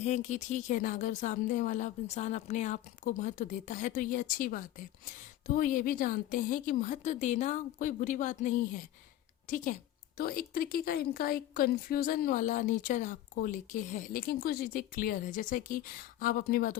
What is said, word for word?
हैं कि ठीक है ना, अगर सामने वाला इंसान अपने आप को महत्व देता है तो ये अच्छी बात है। तो वो ये भी जानते हैं कि महत्व देना कोई बुरी बात नहीं है, ठीक है। तो एक तरीके का इनका एक कन्फ्यूज़न वाला नेचर आपको लेके है, लेकिन कुछ चीज़ें क्लियर है, जैसे कि आप अपनी बातों